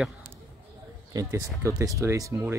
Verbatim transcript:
Quem te, que eu texturei esse muro aí.